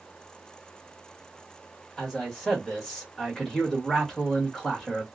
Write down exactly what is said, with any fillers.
As I said this, I could hear the rattle and clatter of